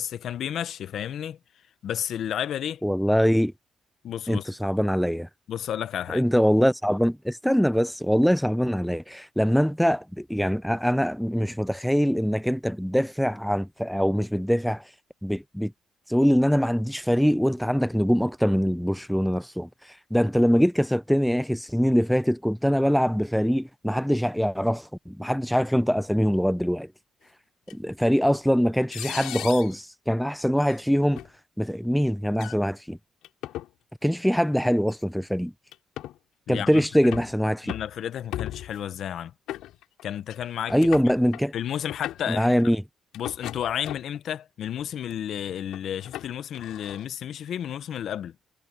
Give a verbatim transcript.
بس كان بيمشي فاهمني. بس اللعيبه دي، والله بص انت بص صعبان عليا. بص اقول لك على حاجه. انت والله صعبان، استنى بس، والله صعبان عليا. لما انت يعني أ- انا مش متخيل انك انت بتدافع عن ف- او مش بتدافع، بت بتقول ان انا ما عنديش فريق وانت عندك نجوم اكتر من برشلونة نفسهم. ده انت لما جيت كسبتني يا اخي السنين اللي فاتت كنت انا بلعب بفريق ما حدش يعرفهم، ما حدش عارف ينطق اساميهم لغاية دلوقتي. فريق اصلا ما كانش فيه حد خالص، كان احسن واحد فيهم بت... مين كان احسن واحد فيهم؟ ما كانش في حد حلو اصلا في الفريق. يا كان تير عم شتيجن فرقتك، احسن واحد فيه. انا فرقتك ما كانتش حلوه ازاي يا عم؟ كان انت كان معاك ايوه في ب- من في ك... الموسم حتى معايا احنا. مين؟ بص انتوا واقعين من امتى؟ من الموسم اللي, اللي شفت الموسم اللي ميسي مشي فيه، من الموسم اللي قبل.